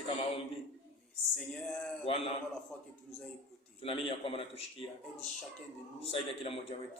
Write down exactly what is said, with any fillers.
Seigneur, Bwana, la foi que tu nous as écouté. Tunaamini ya kwamba unatusikia. Aide chacun de nous. Saidia kila mmoja wetu.